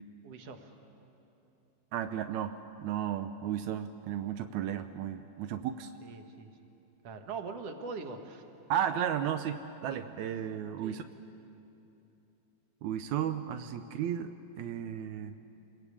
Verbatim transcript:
Ubisoft. Ah, claro, no, no, Ubisoft tiene muchos problemas, muy, muchos bugs. Sí, sí, sí. Claro. No, boludo, el código. Ah, claro, no, sí, dale. Eh, Sí. Ubisoft, Ubisoft, Assassin's Creed. eh,